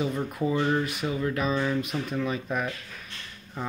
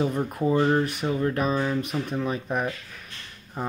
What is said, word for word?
silver quarters, silver dimes, something like that.